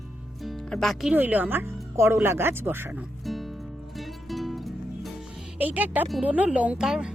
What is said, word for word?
আর বাকি রইল আমার করলা গাছ বসানো। এইটা একটা পুরনো লঙ্কার